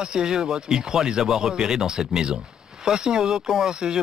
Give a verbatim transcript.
Ils croient les avoir repérés dans cette maison.